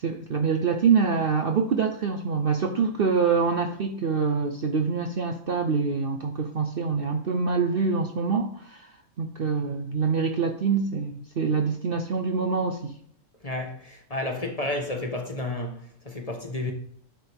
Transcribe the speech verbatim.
C'est- L'Amérique latine a, a beaucoup d'attraits en ce moment. Bah, surtout qu'en Afrique, euh, c'est devenu assez instable et en tant que Français, on est un peu mal vu en ce moment. Donc euh, l'Amérique latine, c'est, c'est la destination du moment aussi. Ouais, ouais, l'Afrique, pareil, ça fait partie d'un, ça fait partie des